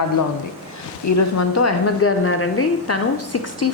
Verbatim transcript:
అదిలో ఉంది. ఈరోజు మనతో అహ్మద్ గారు ఉన్నారండి. తను సిక్స్టీ